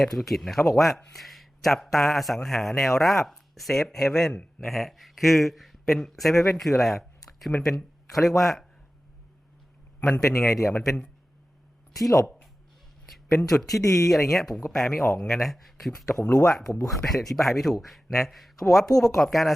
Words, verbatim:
ธุรกิจนะเขาบอกว่าจับตาอสังหาแนวราบเซฟเฮเว่นนะฮะคือเป็นเซฟเฮเว่นคืออะไรอ่ะคือมันเป็นเขาเรียกว่ามันเป็นยังไงเดี๋ยวมันเป็นที่หลบเป็นจุดที่ดีอะไรเงี้ยผมก็แปลไม่ออกกันนะคือแต่ผมรู้ว่าผมรู้แต่อธิบายไม่ถูกนะเขาบอกว่าผู้ประกอบการ